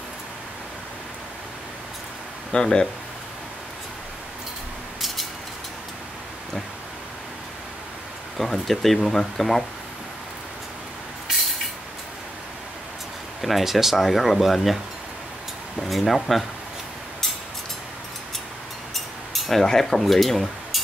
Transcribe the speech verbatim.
rất là đẹp. Đây. Có hình trái tim luôn ha, cái móc. Cái này sẽ xài rất là bền nha, bằng inox ha. Đây là thép không rỉ nha mọi người.